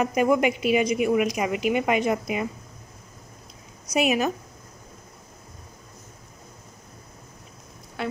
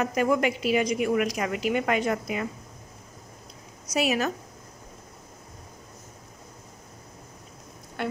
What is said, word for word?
आता है वो बैक्टीरिया जो कि ओरल कैविटी में पाए जाते हैं। सही है ना।